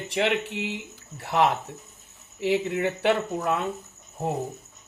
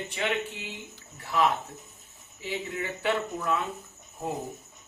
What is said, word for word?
चर की घात एक ऋणोत्तर पूर्णांक हो